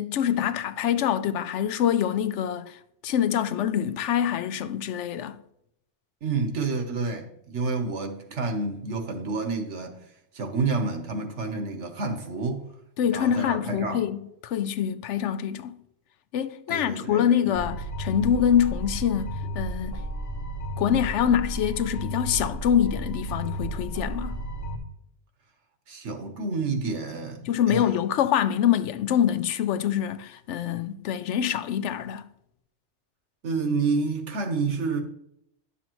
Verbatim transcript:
就是打卡拍照，对吧？还是说有那个现在叫什么旅拍还是什么之类的？嗯，对对对对，因为我看有很多那个小姑娘们，她们穿着那个汉服，对，穿着然后在那儿汉服可以拍照。特意去拍照这种。诶，对那除了对对。那个成都跟重庆，嗯，国内还有哪些就是比较小众一点的地方你会推荐吗？小众一点，就是没有游哎，客化没那么严重的，你去过就是嗯，对，人少一点儿的。嗯，你看你是。